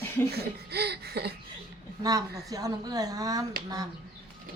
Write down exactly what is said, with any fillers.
น้ำก็สิเอาน้ำเอื้อยฮานน้ำ